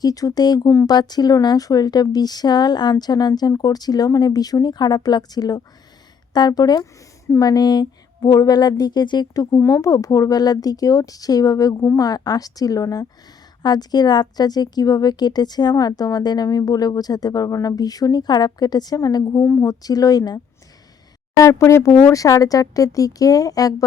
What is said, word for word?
কিছুতেই ঘুম পাচ্ছিল না, শরীরটা বিশাল আনছান আনছান করছিল, মানে ভীষণই খারাপ লাগছিল। তারপরে মানে ভোরবেলার দিকে যে একটু ঘুমোবো, ভোরবেলার দিকেও সেইভাবে ঘুম আসছিল না। আজকে রাতটা যে কিভাবে কেটেছে আমার তোমাদের আমি বলে বোঝাতে পারবো না, ভীষণই খারাপ কেটেছে, মানে ঘুম হচ্ছিলই না। তারপরে ভোর সাড়ে চারটের দিকে একবার